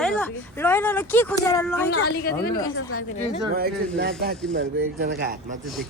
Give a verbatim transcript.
ल ल ल के खोजेर ल अलिकति पनि विश्वास लाग्दैन हैन म एकछिन नाता तिमीहरुको एकजनाको हातमा चाहिँ